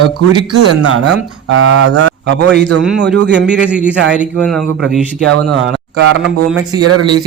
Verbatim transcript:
കുരുക്ക് എന്നാണ്. അപ്പോൾ ഇതും ഒരു ഗംഭീര സീരീസ് ആയിരിക്കുമെന്ന് നമുക്ക് പ്രതീക്ഷിക്കാവുന്നതാണ്. കാരണം ബൂമെക്സ് ഈയിടെ റിലീസ്